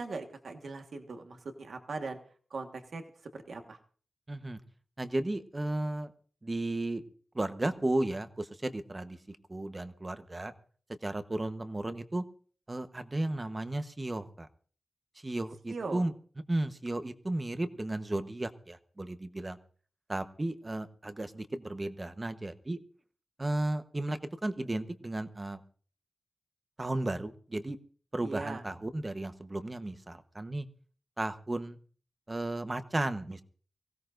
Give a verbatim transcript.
nggak Kakak jelasin tuh maksudnya apa dan konteksnya seperti apa? Mhm. Nah jadi, eee, di keluargaku ya, khususnya di tradisiku dan keluarga, secara turun-temurun itu, eee, ada yang namanya shio, Kak. Shio itu Sio? mhm, shio itu mirip dengan zodiak ya, boleh dibilang. Tapi, eee, agak sedikit berbeda. Nah jadi, eee, Imlek itu kan identik dengan, eee, tahun baru. Jadi perubahan Iya. tahun dari yang sebelumnya, misalkan nih tahun, eee, macan mis